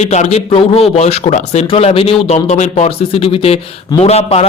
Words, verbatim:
Target প্রৌঢ় ও বয়স্করা। Central avenue দমদমের পর সিসিটিভিতে মোড়াপাড়া